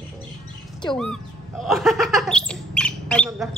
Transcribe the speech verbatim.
Chu. Em làm ra.